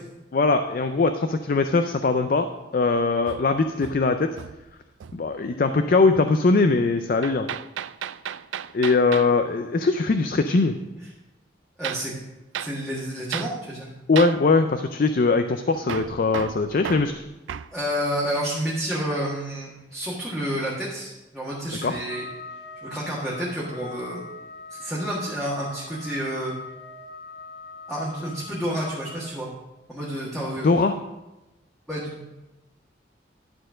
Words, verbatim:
Voilà, et en gros, à trente-cinq kilomètres heure, ça pardonne pas. Euh, L'arbitre s'était pris dans la tête. Bah, il était un peu K O, il était un peu sonné, mais ça allait bien. Et euh, est-ce que tu fais du stretching? Euh, c'est les étirements, tu veux dire? Ouais, ouais, parce que tu dis qu'avec ton sport, ça doit être, euh, ça doit tirer les muscles. Euh, alors, je m'étire euh, surtout le, la tête. Genre, tu sais, je, fais- je me craque un peu la tête, tu vois, pour me... Ça donne un petit, un, un petit côté... euh, un, un petit peu d'aura, tu vois, je sais pas si tu vois. En mode... euh, t'as, euh, Dora? ouais,